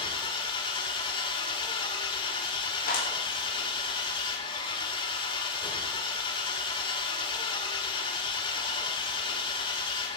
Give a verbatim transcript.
(no speech)